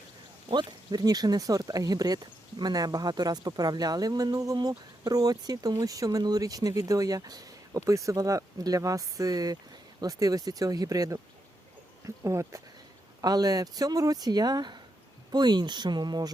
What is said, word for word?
От, вірніше, не сорт, а гібрид. Мене багато раз поправляли в минулому році, тому що минулорічне відео я описувала для вас властивості цього гібриду. От. Але в цьому році я по-іншому можу